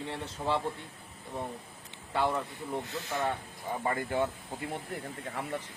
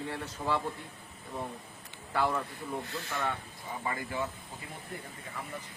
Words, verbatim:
ইউনিয়নের সভাপতি এবং তাওরার কিছু লোকজন তারা বাড়ি যাওয়ার প্রতিমধ্যে এখান থেকে হামলা